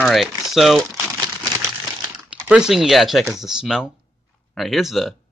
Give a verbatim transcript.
Alright, so first thing you gotta check is the smell. Alright, here's the